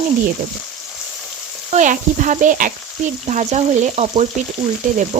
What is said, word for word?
আমি দিয়ে দেবো। তো একইভাবে এক পিঠ ভাজা হলে অপর পিঠ উল্টে দেব।